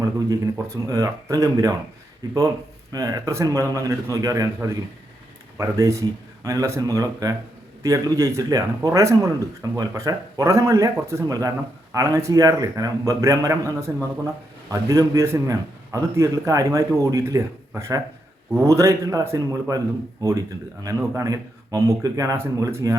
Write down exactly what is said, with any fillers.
നമ്മൾക്ക് വിജയിക്കുന്നത് കുറച്ചും അത്രയും ഗംഭീരമാണ്. ഇപ്പോൾ എത്ര സിനിമകൾ നമ്മൾ അങ്ങനെ എടുത്ത് നോക്കിയാൽ അറിയാൻ സാധിക്കും. പരദേശി അങ്ങനെയുള്ള സിനിമകളൊക്കെ തിയേറ്ററിൽ വിജയിച്ചിട്ടില്ല. അങ്ങനെ കുറേ സിനിമകളുണ്ട് ഇഷ്ടംപോലെ. പക്ഷേ കുറേ സിനിമകളില്ല, കുറച്ച് സിനിമകൾ. കാരണം ആളങ്ങനെ ചെയ്യാറില്ല. കാരണം ഭ്രമരം എന്ന സിനിമ എന്ന് പറഞ്ഞാൽ അതിഗംഭീര സിനിമയാണ്. അത് തിയേറ്ററിൽ കാര്യമായിട്ട് ഓടിയിട്ടില്ല. പക്ഷേ കൂടുതലായിട്ടുള്ള സിനിമകൾ പലതും ഓടിയിട്ടുണ്ട്. അങ്ങനെ നോക്കുകയാണെങ്കിൽ മമ്മൂക്കൊക്കെയാണ് ആ സിനിമകൾ ചെയ്യാൻ